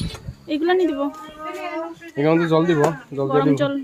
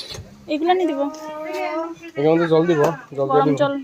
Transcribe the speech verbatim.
এগুলা নি দিব এখান থেকে জল দিব জল দিয়ে দিব